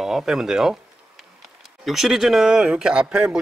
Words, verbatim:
어, 빼면 돼요. 육 시리즈는 이렇게 앞에